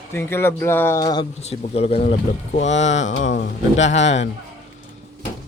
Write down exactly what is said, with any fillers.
Thank you, love, love. Sipag talaga ng love, love ko, ah. Oh, nandahan.